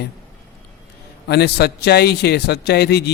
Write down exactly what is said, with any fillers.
અને સચ્ચાઈ છે, સચ્ચાઈથી